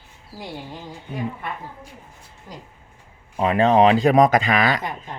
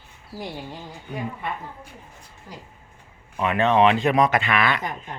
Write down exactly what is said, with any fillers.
นี่อย่างเงี้ยเรื่องกระทะเนี่ยอ๋อเนื้ออ๋อนี่คือหม้อกระทะใช่ใช่